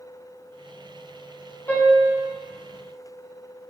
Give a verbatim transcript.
(no speech)